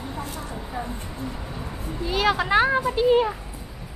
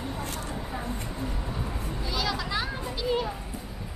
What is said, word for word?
Iya, kenapa dia?